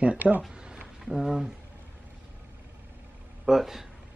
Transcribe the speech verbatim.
Can't tell. Um, but